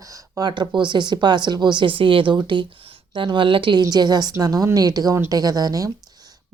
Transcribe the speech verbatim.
Water పోసేసి పాసులు పోసేసి ఏదో ఒకటి దానివల్ల క్లీన్ చేసేస్తున్నాను, నీట్గా ఉంటాయి కదా అని.